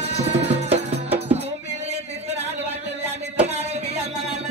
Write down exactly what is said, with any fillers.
(no speech)